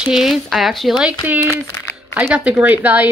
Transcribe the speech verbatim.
cheese. I actually like these. I got the great value